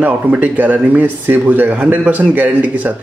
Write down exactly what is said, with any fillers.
ना automatic gallery में save हो जाएगा हंड्रेड परसेंट गारंटी के साथ।